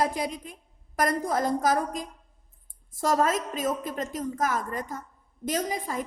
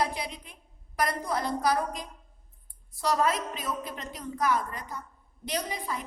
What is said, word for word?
आचार्य थे, परंतु अलंकारों के स्वाभाविक प्रयोग के प्रति उनका आग्रह था। देव ने साहित्य